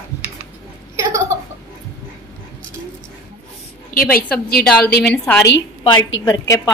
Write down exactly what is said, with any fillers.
ये भाई सब्जी डाल दी मैंने सारी, बाल्टी भर के